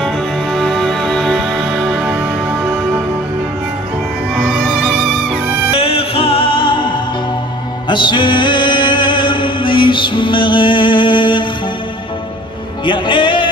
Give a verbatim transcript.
השם ישמרך, יאר